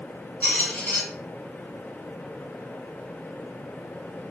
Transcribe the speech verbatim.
(no speech)